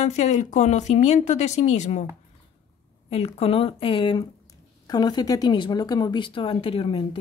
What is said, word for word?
del conocimiento de sí mismo. El cono, eh, conócete a ti mismo, lo que hemos visto anteriormente.